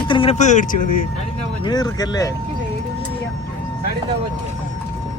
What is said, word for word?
ഇങ്ങനെ പേടിച്ചത് ഇങ്ങനെ ഇരിക്കല്ലേ.